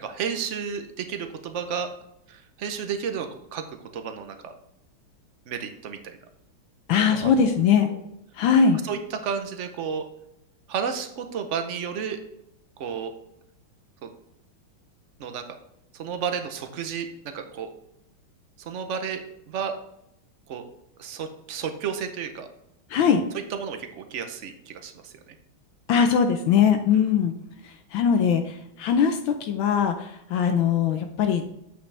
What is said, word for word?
か編集できる言葉が、編集できるのを書く言葉のなんか、メリットみたいなああ、そうですね。はい。そういった感じでこう、話し言葉による、こう、そのなんか、その場での即時、なんかこう、その場では、こう、そ即興性というか、はい。そういったものも結構起きやすい気がしますよね。ああ、そうですね。うん。なので、話すときは、あの、やっぱり